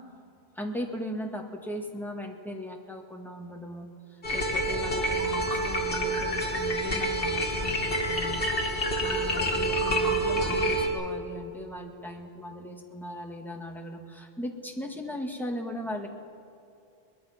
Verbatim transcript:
అంటే ఇప్పుడు ఏమైనా తప్పు చేసినా వెంటనే రియాక్ట్ అవ్వకుండా ఉండడము. లేకపోతే చేసుకోవాలి అంటే వాళ్ళు టైంకి మందులేసుకున్నారా లేదా అని అడగడం. అంటే చిన్న చిన్న విషయాలు కూడా వాళ్ళకి